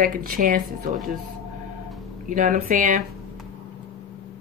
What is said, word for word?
second chances, or just, you know what I'm saying?